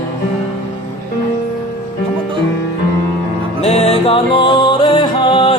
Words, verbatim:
한 번 더. 내가 노래하